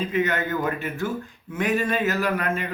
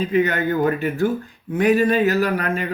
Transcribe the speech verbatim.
ಗಾಳಿಗೆ ಹೊರಟಿದ್ದು ಮೇಲಿನ ಎಲ್ಲ ನಾಣ್ಯಗಳು